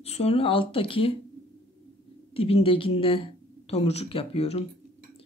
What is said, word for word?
Sonra alttaki dibindekinde tomurcuk yapıyorum.